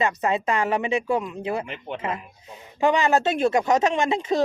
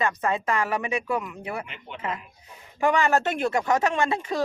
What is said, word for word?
ดับสายตาเราไม่ได้ก้มเยอะค่ะเพราะว่าเราต้องอยู่กับเขาทั้งวันทั้งคืน